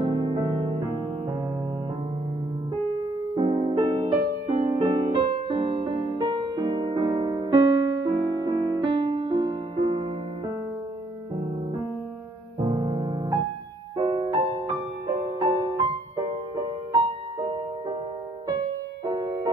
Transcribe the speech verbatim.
(no speech)